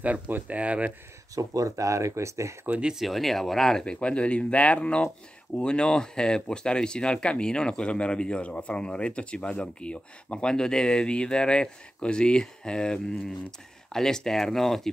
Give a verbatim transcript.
per poter sopportare queste condizioni e lavorare, perché quando è l'inverno uno eh, può stare vicino al camino, è una cosa meravigliosa, ma fra un'oretta ci vado anch'io, ma quando deve vivere così ehm, all'esterno